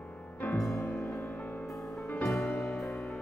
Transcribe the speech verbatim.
(no speech)